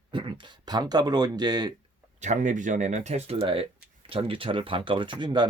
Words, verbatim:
반값으로 이제 장래비전에는 테슬라의 전기차를 반값으로 줄인다는